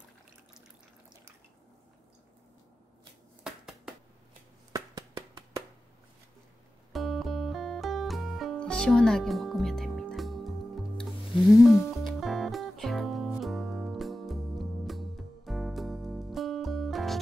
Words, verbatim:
시원하게 먹으면 됩니다. 음, 최고.